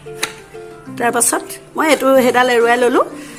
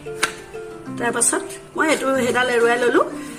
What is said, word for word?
তাৰপাছত মই এইটো সেইডাল এৰুৱাই ল'লোঁ